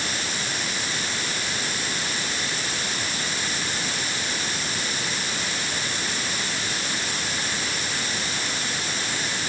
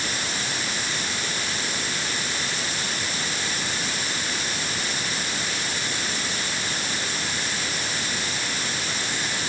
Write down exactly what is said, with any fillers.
(no speech)